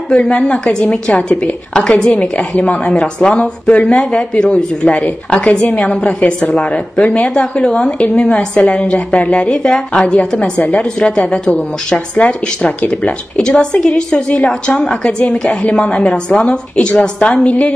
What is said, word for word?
bölmənin akademik katibi, akademik Əhliman Əmiraslanov, bölmə və büro üzvləri, akademiyanın professorları, bölməyə daxil olan elmi müəssisələrin rəhbərləri və aidiyyatı məsələlər üzrə dəvət olunmuş şəxslər iştirak ediblər. İclasda giriş sözü ilə açan akademik Əhliman Əmiraslanov iclasda milli